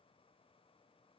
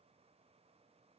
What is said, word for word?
(no speech)